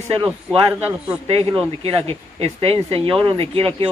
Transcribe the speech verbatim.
Se los guarda, los protege donde quiera que estén, Señor, donde quiera que